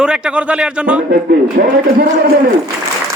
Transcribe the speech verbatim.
একটা করতালি এর জন্য।